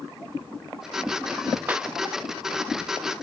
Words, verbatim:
(no speech)